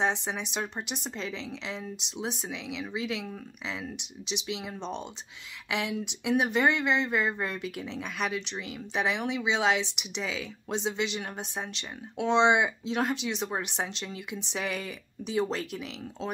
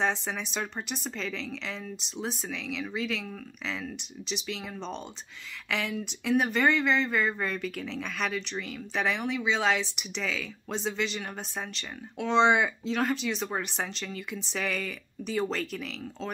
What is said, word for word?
process, and I started participating and listening and reading and just being involved. And in the very, very, very, very beginning, I had a dream that I only realized today was a vision of ascension. Or you don't have to use the word ascension, you can say the awakening or